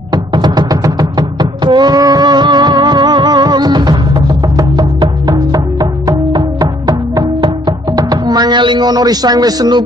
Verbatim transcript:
Mangeling ana risang wis senu